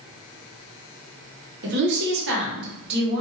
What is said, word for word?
If Lucy is found, do you want